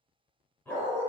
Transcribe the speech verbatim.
(no speech)